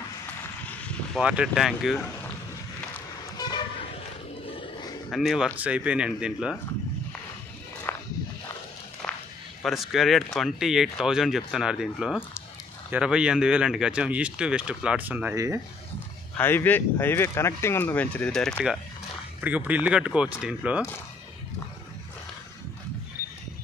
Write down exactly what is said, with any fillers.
Water tank అన్నీ works అయిపోయినాయండి దీంట్లో. Per square yard twenty eight thousand చెప్తున్నారు. దీంట్లో ఇరవై ఎనిమిది వేలు అండి గజం. ఈస్ట్ వెస్ట్ ప్లాట్స్ ఉన్నాయి. హైవే హైవే కనెక్టింగ్ ఉంది వెంచర్ ఇది డైరెక్ట్గా. ఇప్పటికిప్పుడు ఇల్లు కట్టుకోవచ్చు దీంట్లో.